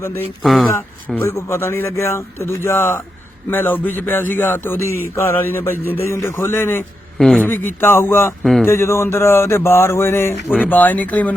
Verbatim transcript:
ਬੰਦੇ ਠੀਕ ਆ, ਕੋਈ ਕੋਈ ਪਤਾ ਨਹੀਂ ਲੱਗਿਆ। ਤੇ ਦੂਜਾ ਮੈਂ ਲੌਬੀ ਚ ਪਿਆ ਸੀਗਾ ਤੇ ਉਹਦੀ ਘਰ ਵਾਲੀ ਨੇ ਭਾਈ ਜਿੰਦੇ ਜਿੰਦੇ ਖੋਲੇ ਨੇ, ਕੁਝ ਵੀ ਕੀਤਾ ਹੋਊਗਾ। ਤੇ ਜਦੋਂ ਅੰਦਰ ਉਹਦੇ ਬਾਹਰ ਹੋਏ ਨੇ ਉਹਦੀ ਆਵਾਜ਼ ਨਿਕਲੀ।